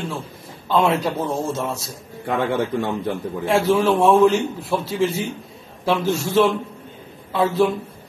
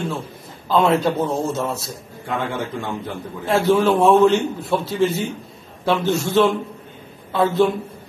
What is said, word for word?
আমার একটা বড় অবদান আছে। কারাগার একটু নাম জানতে পারি? একজন হলো বাহুবলী, সবচেয়ে বেশি, তার মধ্যে সুজন আরেকজন,